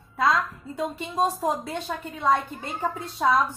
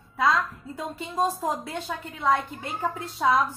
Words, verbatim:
tá? Então quem gostou, deixa aquele like bem caprichado.